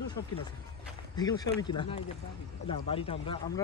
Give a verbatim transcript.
সব কিনা আছে, এগুলো সবই কিনা না, বাড়িটা আমরা আমরা